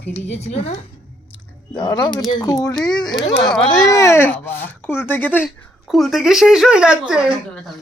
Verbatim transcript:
ফ্রিজে ছিল না, দাঁড়াও খুলি। আরে খুলতে গিয়ে খুলতে গিয়ে শেষ হয়ে যাচ্ছে।